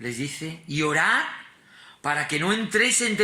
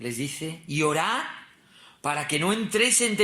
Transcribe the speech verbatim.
les dice, y orad para que no entréis en